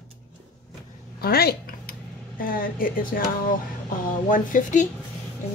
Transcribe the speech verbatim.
All right, and it is now uh, one fifty.